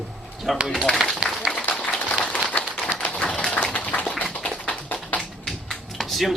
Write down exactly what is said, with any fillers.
Дякую вам. Всім